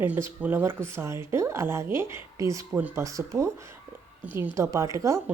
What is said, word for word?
రెండు స్పూన్ల వరకు సాల్ట్, అలాగే టీ స్పూన్ పసుపు దీంతో పాటుగా